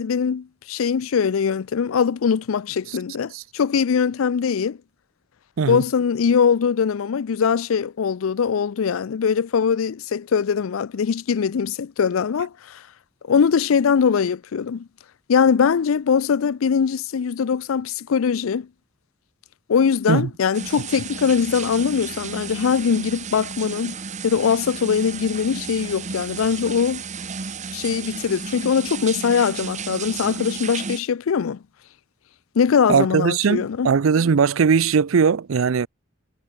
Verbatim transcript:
Benim şeyim şöyle, yöntemim alıp unutmak şeklinde. Çok iyi bir yöntem değil. Hı hı. Borsanın iyi olduğu dönem ama güzel şey olduğu da oldu yani. Böyle favori sektörlerim var. Bir de hiç girmediğim sektörler var. Onu da şeyden dolayı yapıyorum. Yani bence borsada birincisi yüzde doksan psikoloji. O Hı hı. yüzden yani çok teknik analizden anlamıyorsan bence her gün girip bakmanın ya da o alsat olayına girmenin şeyi yok yani. Bence o şeyi bitirir. Çünkü ona çok mesai harcamak lazım. Mesela arkadaşın başka iş yapıyor mu? Ne kadar zaman harcıyor Arkadaşım, ona? arkadaşım başka bir iş yapıyor. Yani